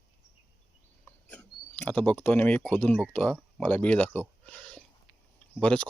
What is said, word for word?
आता बघतो आणि मी खोदून बघतो. हा मला बी दाखव. बरंच